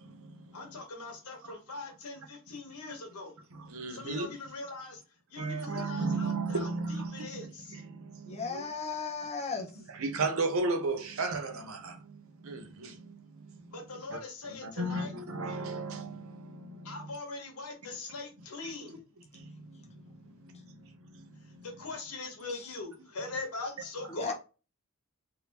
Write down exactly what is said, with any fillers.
I'm talking about stuff from five, ten, fifteen years ago. Mm-hmm. Some of you don't even realize, you don't even realize how, how deep it is. Yes. Mm-hmm. But the Lord is saying tonight, I've already wiped the slate clean. The question is, will you?